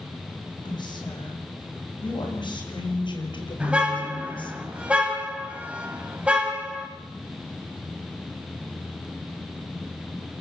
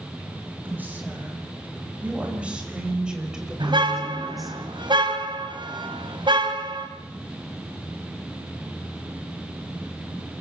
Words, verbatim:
Sarah, you are a stranger to the mountains.